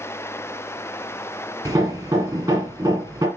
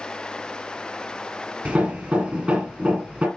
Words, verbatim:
(no speech)